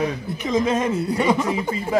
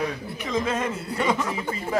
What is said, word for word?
You killing the Henny. eighteen feet back.